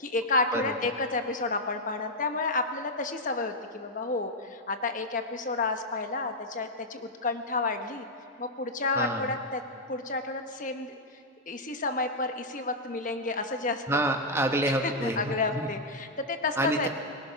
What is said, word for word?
की एका आठवड्यात बरोबर. एकच एपिसोड आपण पाहणार. त्यामुळे आपल्याला तशी सवय होती, की बाबा हो, आता एक एपिसोड आज पाहिला, त्याच्या त्याची उत्कंठा वाढली. मग पुढच्या आठवड्यात हां. त्या पुढच्या आठवड्यात सेम इसी समय पर इसी वक्त मिलेंगे असं जे असतं हां, अगले हफ्ते. अगले हफ्ते. तर ते आणि तसंच आहे. त्या